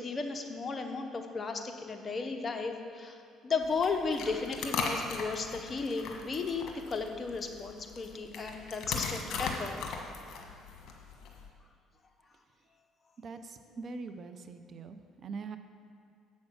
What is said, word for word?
even a small amount of plastic in a daily life, the world will definitely move towards the healing. We need the collective responsibility and consistent effort. That's very well said, dear. And I